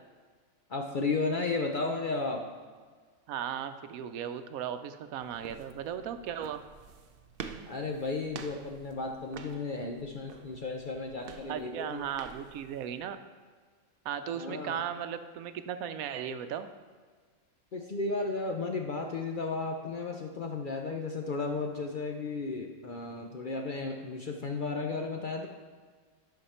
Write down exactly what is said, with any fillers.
आप फ्री हो ना, ये बताओ मुझे आप। हाँ फ्री हो गया, वो थोड़ा ऑफिस का काम आ गया था। बताओ बताओ क्या हुआ। अरे भाई, जो अपन ने बात करी थी, मुझे हेल्थ इंश्योरेंस इंश्योरेंस के बारे में जानकारी लेनी अच्छा थी। हाँ वो चीज़ है ना। हाँ तो उसमें कहाँ, हाँ। मतलब तुम्हें कितना समझ में आया ये बताओ। पिछली बार जब हमारी बात हुई थी तब आपने बस उतना समझाया था कि जैसे थोड़ा बहुत, जैसे कि अ, थोड़े आपने म्यूचुअल फंड वगैरह के बारे में बताया था।